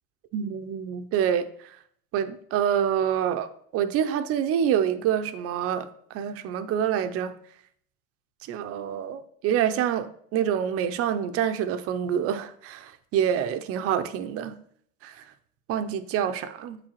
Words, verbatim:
嗯，对，我呃，我记得他最近有一个什么呃什么歌来着，叫有点像那种美少女战士的风格，也挺好听的，忘记叫啥了。